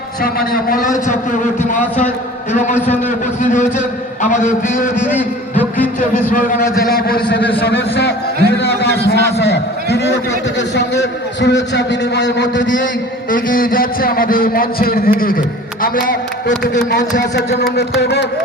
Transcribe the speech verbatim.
সম্মানীয় মলয় চক্রবর্তী মহাশয় এবং ওই সঙ্গে উপস্থিত রয়েছেন আমাদের প্রিয় দিদি দক্ষিণ চব্বিশ পরগনা জেলা পরিষদের সদস্য রীনা দাস মহাশয়। তিনিও প্রত্যেকের সঙ্গে শুভেচ্ছা বিনিময়ের মধ্যে দিয়েই এগিয়ে যাচ্ছে আমাদের মঞ্চের দিকে। আমরা প্রত্যেকের মঞ্চে আসার জন্য অনুরোধ করবো।